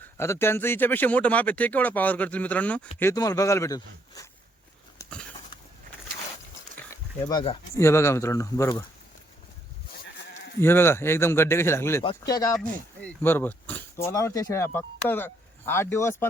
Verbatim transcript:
आता त्यांचं हिच्यापेक्षा मोठं माप आहे, ते केवढा पॉवर करतील मित्रांनो हे तुम्हाला बघायला भेटेल. हे बघा हे बघा मित्रांनो, बरोबर हे बघा एकदम गड्डे कसे लागलेले पक्क्या गाबणी. बरोबर तोलावरच्या शेळ्या फक्त आठ दिवस पण